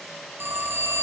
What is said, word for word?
(no speech)